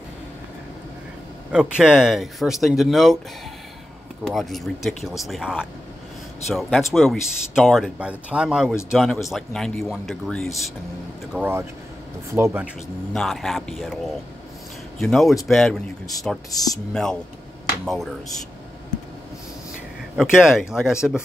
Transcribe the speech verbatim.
Okay, first thing to note, the garage was ridiculously hot. So that's where we started. By the time I was done, it was like ninety-one degrees in the garage. The flow bench was not happy at all. You know it's bad when you can start to smell the motors. Okay, like I said before,